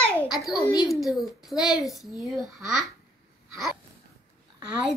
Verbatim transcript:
I can't leave to play with you, huh? huh? I